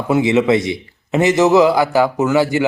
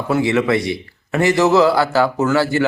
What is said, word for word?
आपण गेलं पाहिजे. आणि हे दोघं आता पूर्णाजीला